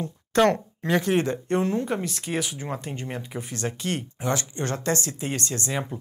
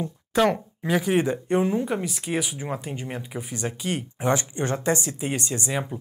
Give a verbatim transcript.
Então, minha querida, eu nunca me esqueço de um atendimento que eu fiz aqui. Eu acho que eu já até citei esse exemplo